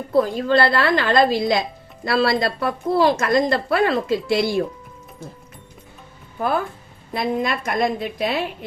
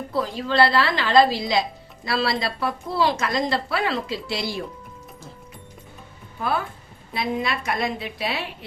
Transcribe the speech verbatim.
இவ்வளவுதான் அளவு இல்லை, நம்ம அந்த பக்குவம் கலந்தப்ப நமக்கு தெரியும். இப்போ நல்லா கலந்துட்டேன்.